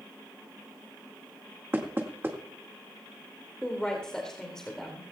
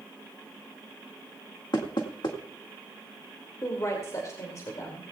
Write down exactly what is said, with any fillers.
Who writes such things for them?